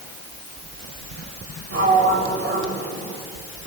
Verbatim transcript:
(no speech)